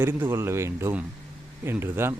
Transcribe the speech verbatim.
தெரிந்து கொள்ள வேண்டும் என்றுதான்